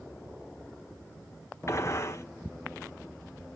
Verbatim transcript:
(no speech)